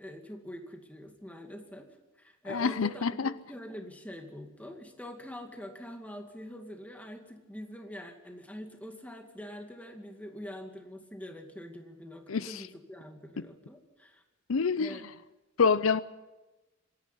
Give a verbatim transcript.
Eee, çok uykucuyuz maalesef. Eee, onda da annem şöyle bir şey buldu. İşte o kalkıyor, kahvaltıyı hazırlıyor. Artık bizim yani artık o saat geldi ve bizi uyandırması gerekiyor gibi bir noktada bizi uyandırıyordu. Eee, Problem